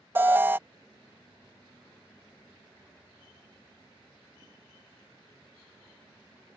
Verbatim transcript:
(no speech)